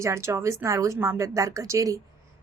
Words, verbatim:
બે હજાર ચોવીસના રોજ મામલતદાર કચેરી